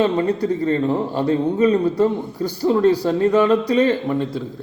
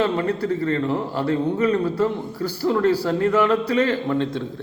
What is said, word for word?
நான் மன்னித்திருக்கிறேனோ அதை உங்கள் நிமித்தம் கிறிஸ்துவனுடைய சன்னிதானத்திலே மன்னித்திருக்கிறேன்.